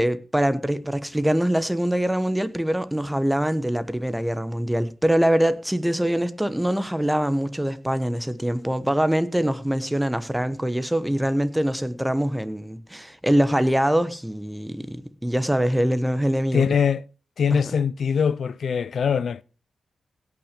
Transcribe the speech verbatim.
Eh, para, empre- para explicarnos la Segunda Guerra Mundial, primero nos hablaban de la Primera Guerra Mundial, pero la verdad, si te soy honesto, no nos hablaban mucho de España en ese tiempo. Vagamente nos mencionan a Franco y eso, y realmente nos centramos en, en los aliados y, y ya sabes, él no es el enemigo. Tiene, tiene Ajá. sentido porque, claro, en